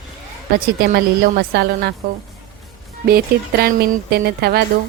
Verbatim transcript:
પછી તેમાં લીલો મસાલો નાખો. બેથી ત્રણ મિનિટ તેને થવા દો.